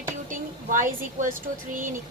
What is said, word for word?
substituting y is equals to three in